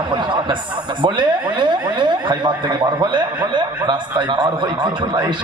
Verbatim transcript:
বলে খাইবার থেকে বার হলে রাস্তায় বার হয়ে কিছু না